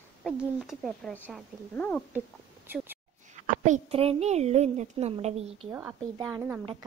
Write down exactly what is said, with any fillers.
അപ്പോൾ guilt paper വെച്ച് അതിൽ നിന്ന് ഒട്ടിച്ചു. അപ്പോൾ ഇത്ര തന്നെ ഉള്ളൂ ഇന്നത്തെ നമ്മുടെ വീഡിയോ. അപ്പോൾ ഇതാണ് നമ്മുടെ